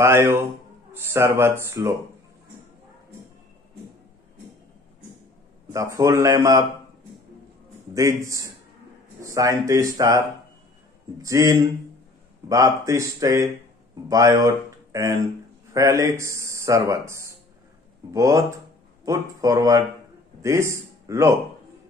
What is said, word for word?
पायो सर्वत slow. The full name of these scientists are Jean-Baptiste Biot and Felix Servet. Both put forward this law.